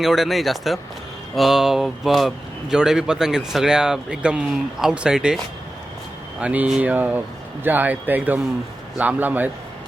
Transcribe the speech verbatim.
एवढ्या नाही जास्त, जेवढ्या बी पतंग आहेत सगळ्या एकदम आउटसाईड आहे आणि ज्या आहेत त्या एकदम लांब लांब आहेत.